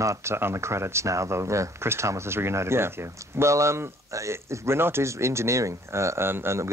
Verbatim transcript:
Not uh, on the credits now, though. Yeah. Chris Thomas is reunited yeah. with you. Well, um, uh, Renato is engineering, uh, um, and